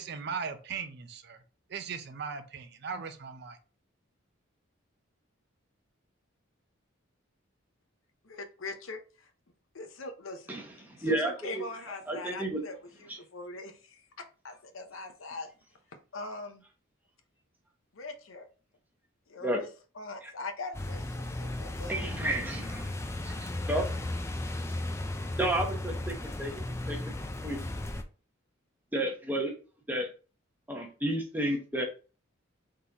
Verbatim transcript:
in my opinion, sir. It's just in my opinion. I rest my mind. Richard, listen, listen. Yeah, I came on outside. I, I knew that was you before they. I said that's outside. Um, Richard, your yes. response. I got. No, no, I was just thinking that, thinking that what that um these things that